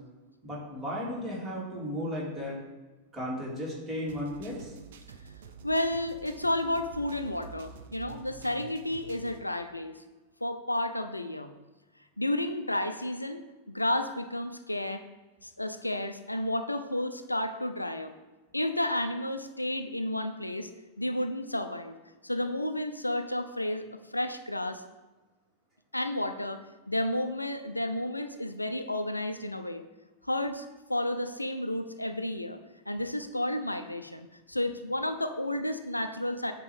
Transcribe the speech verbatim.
But why do they have to move like that? Can't they just stay in one place? Well, it's all about food and water. You know, the Serengeti is a dry place for part of the year. During dry season, grass becomes scarce, uh, scarce and water holes start to dry up. If the animals stayed in one place, they wouldn't survive. So the move in search of fresh, fresh grass and water, their movement, their movements is very organized in a way. Herds follow the same routes every year, and this is called migration. So it's one of the oldest natural science